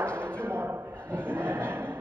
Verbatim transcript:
Two more.